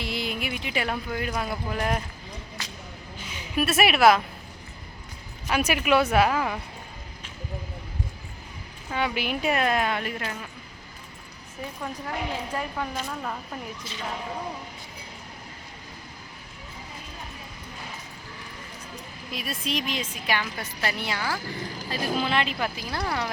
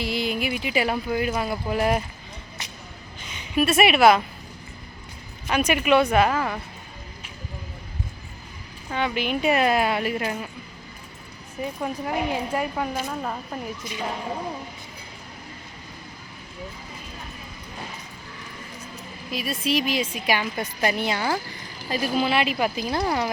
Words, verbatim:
எங்கேயும் விட்டுட்டு எல்லாம் போயிடுவாங்க போல். இந்த சைடு வா, அந்த சைடு க்ளோஸா அப்படின்ட்டு அழுகிறாங்க. சரி கொஞ்ச நேரம் இங்கே என்ஜாய் பண்ணலன்னா லாக் பண்ணி வச்சுருக்காங்க. இது சிபிஎஸ்சி கேம்பஸ் தனியாக. இதுக்கு முன்னாடி பார்த்தீங்கன்னா